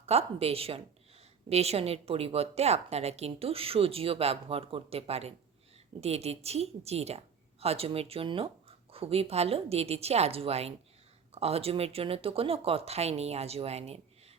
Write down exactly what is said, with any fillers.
Cup বেসন। বেসনের পরিবর্তে আপনারা কিন্তু সুজিও ব্যবহার করতে পারেন। দিয়ে দিচ্ছি জিরা, হজমের জন্য খুবই ভালো। দিয়ে দিচ্ছি আজওয়াইন, হজমের জন্য তো কোনো কথাই নেই আজওয়াইনের।